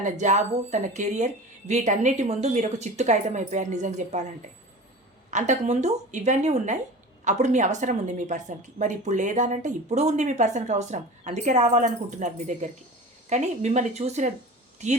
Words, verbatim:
తన జాబు, తన కెరియర్, వీటన్నిటి ముందు మీరు ఒక చిత్తు కాగితం అయిపోయారు నిజం చెప్పాలంటే. అంతకుముందు ఇవన్నీ ఉన్నాయి, అప్పుడు మీ అవసరం ఉంది మీ పర్సన్కి. మరి ఇప్పుడు లేదా అంటే ఇప్పుడు ఉంది మీ పర్సన్కి అవసరం, అందుకే రావాలనుకుంటున్నారు మీ దగ్గరికి. కానీ మిమ్మల్ని చూసిన తీరు